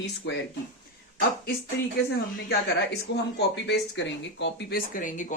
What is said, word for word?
Square की। अब इस तरीके से हमने क्या करा, इसको हम कॉपी पेस्ट करेंगे, कॉपी पेस्ट करेंगे